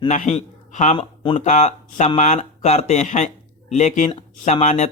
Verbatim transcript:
नहीं, हम उनका सम्मान करते हैं, लेकिन सामान्य